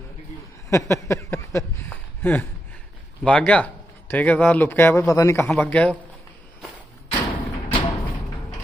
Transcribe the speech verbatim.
भाग गया ठेकेदार, लुपका है भाई, पता नहीं कहाँ भाग गया है।